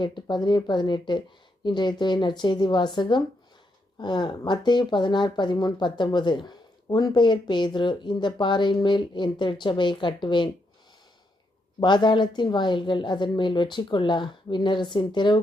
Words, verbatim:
எட்டு பதினேழு பதினெட்டு இன்றைய தூய நற்செய்தி வாசகம். மத்தேயு பதினாறு பதிமூணு பத்தொன்பது. உன் பெயர் பேதுரு, இந்த பாறையின் மேல் என் திருச்சபையை கட்டுவேன், பாதாளத்தின் வாயில்கள் அதன் மேல் வெற்றி கொள்ளா. விண்ணரசின் திறவு